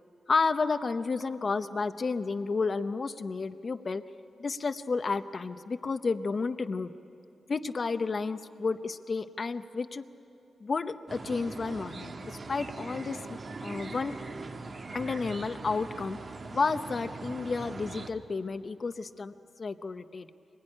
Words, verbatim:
However, the confusion caused by changing rule almost made pupils distrustful at times because they don't know which guidelines would stay and which would uh, change by morning. Despite all this, uh, one undeniable outcome was that India's digital payment ecosystem skyrocketed.